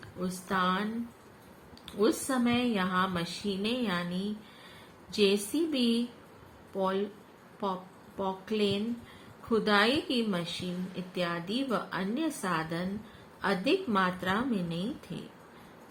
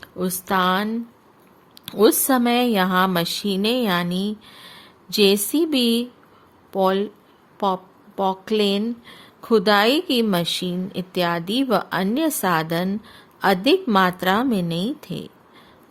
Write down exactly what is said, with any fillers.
उस्तान उस समय यहाँ मशीनें यानी जेसीबी, पॉल पॉप पॉकलेन, खुदाई की मशीन इत्यादि व अन्य साधन अधिक मात्रा में नहीं थे।